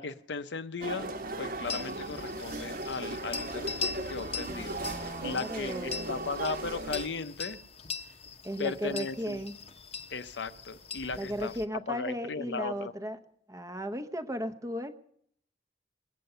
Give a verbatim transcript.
que esté encendida, pues claramente corresponde al, al interruptor que quedó prendido. La que está apagada pero caliente es la que recién. Exacto. Y la, la que, que está recién apagué y, y la otra. otra. Ah, viste, pero estuve